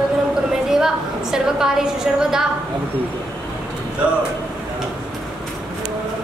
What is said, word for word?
कुर्मदेव सर्वकार्येषु सर्वदा।